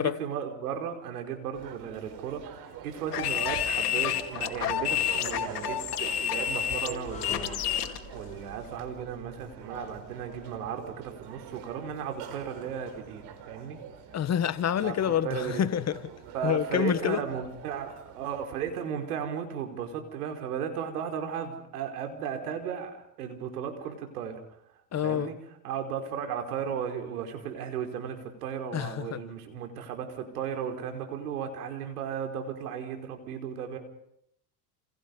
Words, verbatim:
كرة في بره، انا جيت برضو غير الكوره، جيت في وقت من الاوقات حبيت يعني جيت يعني جيت لعبنا في مره انا وال- والعيال صحابي كده مثلا في الملعب عندنا، جبنا العارضه كده في النص وقررنا نلعب الطايره اللي هي بالايد، فاهمني؟ احنا عملنا عارف كده برضه. الطايره بالايد. ف- كمل فلقيتها كده. ممتعه، اه فلقيتها ممتعه موت واتبسطت بقى، فبدات واحده واحده اروح أب- أ- ابدا اتابع البطولات كره الطايره، اه. فاهمني؟ اقعد بقى اتفرج على طايره و- واشوف الاهلي والزمالك في الطايره و- والمنتخبات في الطايره والكلام ده كله، واتعلم بقى ده بيطلع يضرب بايده وده بي-